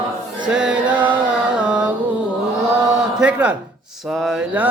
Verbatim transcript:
Selamullah. Tekrar. Selam.